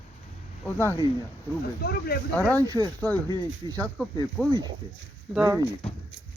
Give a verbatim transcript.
Одна гривня рубль. А раніше сто гривень п'ятдесят копійок, колишки. Да.